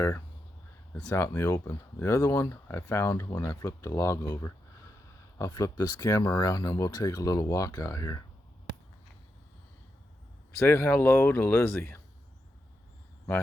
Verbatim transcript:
there. It's out in the open. The other one I found when I flipped the log over. I'll flip this camera around and we'll take a little walk out here. Say hello to Lizzie.